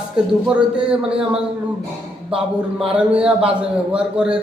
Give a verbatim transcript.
আজকে দুপুর হইতে মানে আমার বাবুর মারা মিয়া বাজে ব্যবহার করে